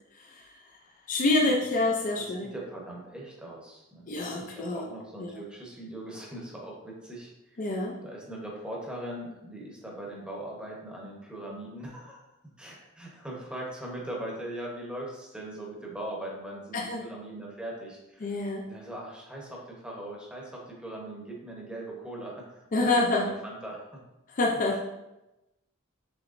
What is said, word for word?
Schwierig, ja, sehr Das sieht ja schwierig. verdammt echt aus, ne? Ja, Ich habe auch klar, noch so 'n ja. türkisches Video gesehen, das war auch witzig. Ja. Da ist 'ne Reporterin, die ist da bei den Bauarbeiten an den Pyramiden und fragt zwei Mitarbeiter: „Ja, wie läuft's denn so mit den Bauarbeiten? Wann sind die Pyramiden da fertig?“ Ja. Und der so: „Ach, scheiß auf den Pharao, scheiß auf die Pyramiden, gib mir 'ne gelbe Cola oder gib mir 'ne Fanta.“